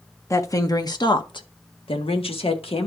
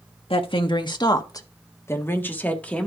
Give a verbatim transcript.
That fingering stopped. Then Wrench's head came